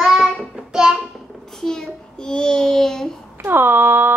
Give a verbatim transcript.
birthday to you. Aww.